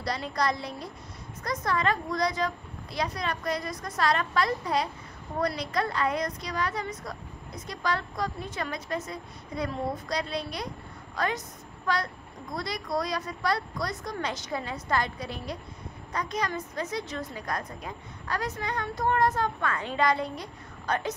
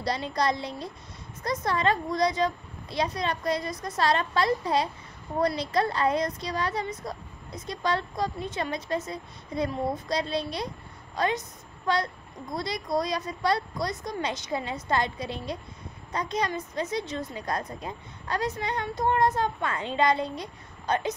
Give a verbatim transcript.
गूदा निकाल लेंगे। इसका सारा गूदा जब या फिर आपका जो इसका सारा पल्प है वो निकल आए, उसके बाद हम इसको इसके पल्प को अपनी चम्मच पे से रिमूव कर लेंगे और इस पल्प गूदे को या फिर पल्प को इसको मैश करना स्टार्ट करेंगे ताकि हम इसमें से जूस निकाल सकें। अब इसमें हम थोड़ा सा पानी डालेंगे और इस